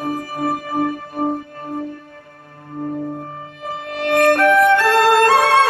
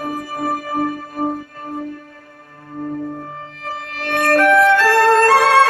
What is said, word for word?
(no speech)